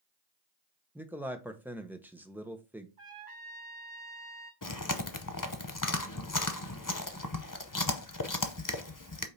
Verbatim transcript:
Nikolai Parfenovich's little fig...